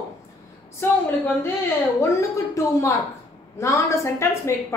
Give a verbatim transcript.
so உங்களுக்கு வந்து one க்கு two மார்க் நாலு சென்டென்ஸ் மேக்